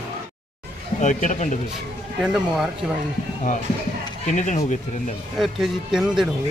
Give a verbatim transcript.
ਕਿਹੜਾ ਪਿੰਡ ਦੇ? ਪਿੰਡ ਮੁਬਾਰਕ ਸ਼ਿਵਾ ਜੀ। ਹਾਂ, ਕਿੰਨੇ ਦਿਨ ਹੋ ਗਏ ਇੱਥੇ ਰਹਿੰਦੇ? ਇੱਥੇ ਜੀ ਤਿੰਨ ਦਿਨ ਹੋ ਗਏ।